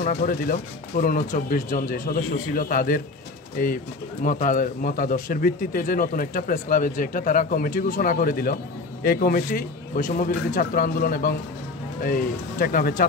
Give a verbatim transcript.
ঘোষণা করে দিলাম পুরনো চব্বিশ জন যে সদস্য ছিল তাদের এই মতাদর্শের ভিত্তিতে যে নতুন একটা প্রেস ক্লাবের যে একটা তারা কমিটি ঘোষণা করে দিল। এই কমিটি বৈষম্য বিরোধী ছাত্র আন্দোলন এবং এই টেকনাফের